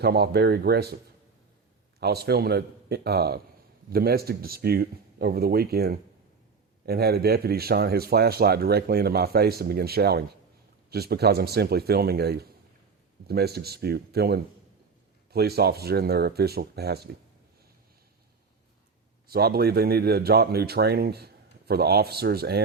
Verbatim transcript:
come off very aggressive. I was filming a uh, domestic dispute over the weekend and had a deputy shine his flashlight directly into my face and begin shouting, just because I'm simply filming a domestic dispute, filming police officers in their official capacity. So I believe they needed to adopt new training for the officers and